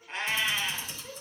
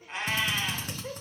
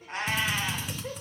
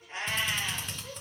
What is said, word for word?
(no speech)